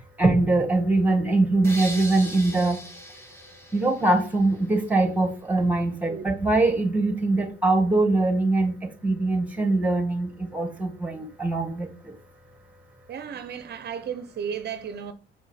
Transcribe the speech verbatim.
and uh, everyone, including everyone in the you know classroom, this type of uh, mindset. But why do you think that outdoor learning and experiential learning is also growing along with this? Yeah, I mean, I, I can say that, you know,